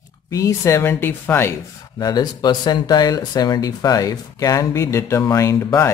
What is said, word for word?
P seventy-five, that is percentile seventy-five, can be determined by